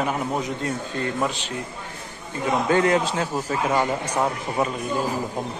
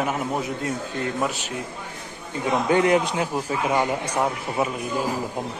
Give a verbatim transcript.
نحن موجودين في مرشي جرامبيليا باش ناخذ فكرة على أسعار الخضار الغلال واللحوم.